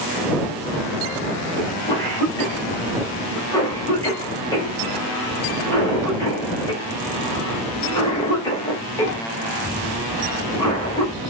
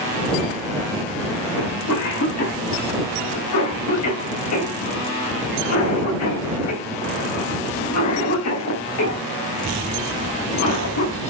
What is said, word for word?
(no speech)